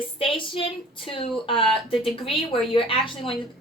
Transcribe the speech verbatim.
station to uh, the degree where you're actually going to